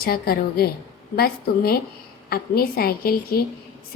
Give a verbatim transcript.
अच्छा करोगे। बस तुम्हें अपनी साइकिल की